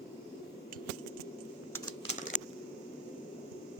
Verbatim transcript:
(no speech)